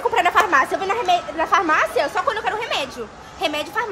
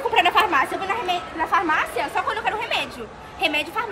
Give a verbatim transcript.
Comprar na farmácia, eu vou na, na farmácia só quando eu quero remédio. Remédio farmácia.